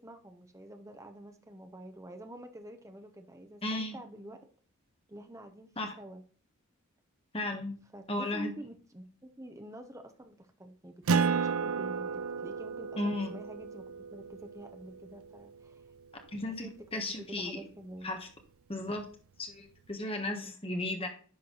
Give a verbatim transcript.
دماغهم، مش عايزة أفضل قاعدة ماسكة الموبايل، وعايزاهم هما كذلك يعملوا كده، عايزة استمتع امم. بالوقت اللي احنا قاعدين فيه صح. سوا. فعلا. هو فتحسي ان انت الواحد. بت- بتشوفي النظرة اصلا بتختلف، يعني بتشوفيها بشكل تاني، انت بتلاقيكي ممكن اصلا تسمعي امم. حاجة انت ما كنتيش مركزة فيها قبل كده، لازم فتحسي انك بتكتشفي كده حاجات تكتشفي. حلوة. حرف. بالظبط. تكتشفي ناس جديدة.